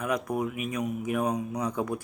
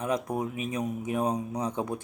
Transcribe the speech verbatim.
harap po ninyong ginawang mga kabutihan.